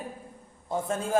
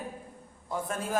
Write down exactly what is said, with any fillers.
और शनिवार